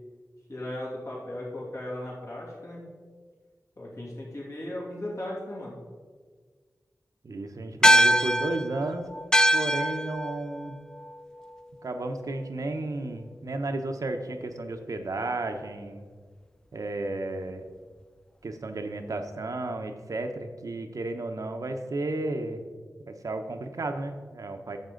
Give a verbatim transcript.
tirar ela do papel e colocar ela na prática, né? Só que a gente tem que ver alguns detalhes, né, mano? Isso, a gente planejou por dois anos, porém não... Acabamos que a gente nem, nem analisou certinho a questão de hospedagem, é, questão de alimentação, etcétera. Que, querendo ou não, vai ser, vai ser algo complicado, né? É um pai